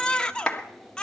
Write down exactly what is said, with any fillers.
(no speech)